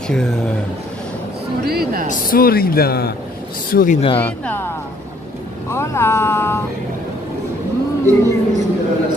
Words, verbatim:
Que... Surina. Surina. Surina. Surina. Hola. Mm.